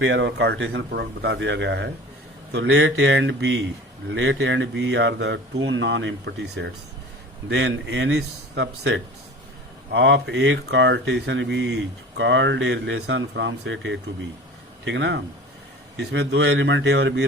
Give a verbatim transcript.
Pair और Cartesian product बता दिया गया है। तो late A and B late A and B are the two non empty sets, then any subsets of A Cartesian B is called a relation from set A to be. ठीक है ना, इसमें दो एलिमेंट ए और B